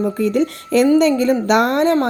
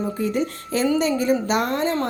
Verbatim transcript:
നമുക്ക് ഇതിൽ എന്തെങ്കിലും ദാനമായി